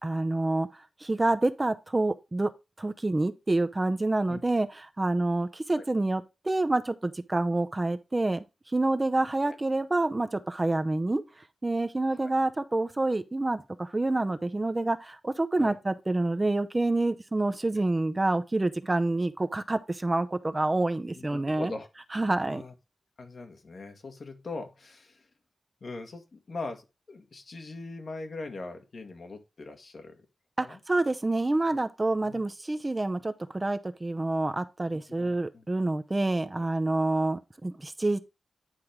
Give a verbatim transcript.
あの、日が出たとど時にっていう感じなうん。ので、あの、季はい。節によって、ま、ちょっと時間を変えて、日の出が早はい。ければ、ま、ちょっと早めに、で、日の出はい。がちょっと遅い、今とか冬なので日の出が遅くなはい。っちゃってるので、余計にその主人が起きる時間にこうかかってしまうことが多いんですよね。なるほど。はい。ああ、感じなんですね。そうすると、うん、そまあ、しちじまえぐらいには家に戻ってらっしゃるかあ、な？そうですね。今だと、ま、でもしちじでもちょっと暗い時もあったりすうんうん。るので、あの、しち